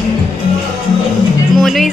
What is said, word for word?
Mono is